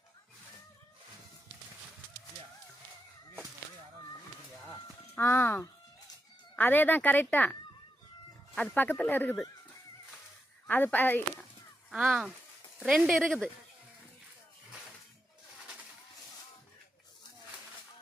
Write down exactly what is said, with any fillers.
ஆ அதே தான் கரெக்டாக, அது பக்கத்தில் இருக்குது. அது ப ஆ ரெண்டு இருக்குது.